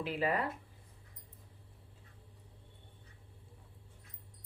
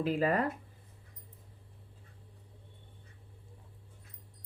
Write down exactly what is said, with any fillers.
முடியல.